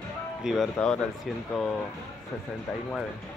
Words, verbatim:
Libertador al ciento sesenta y nueve.